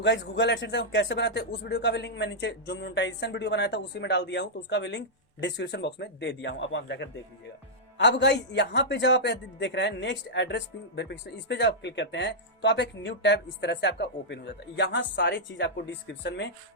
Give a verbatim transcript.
Guys Google AdSense हम कैसे बनाते हैं उस वीडियो का भी लिंक मैं नीचे जो मोनेटाइजेशन वीडियो बनाया था उसी में डाल दिया हूं, तो उसका भी लिंक डिस्क्रिप्शन बॉक्स में दे दिया हूं, आप वहां जाकर देख लीजिएगा। अब गाइस यहाँ पे जब आप देख रहे हैं नेक्स्ट एड्रेस वेरिफिकेशन, इस पे जब आप क्लिक करते हैं तो आप एक न्यू टैब इस तरह से आपका ओपन हो जाता है। यहाँ सारी चीज आपको डिस्क्रिप्शन में